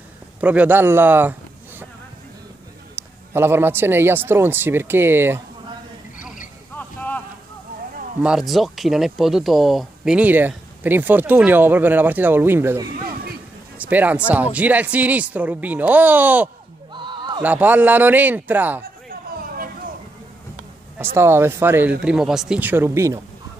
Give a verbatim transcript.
proprio dalla, dalla formazione degli Astronzi, perché Marzocchi non è potuto venire per infortunio proprio nella partita col Wimbledon. Speranza, gira il sinistro Rubino, oh! La palla non entra, stava per fare il primo pasticcio Rubino.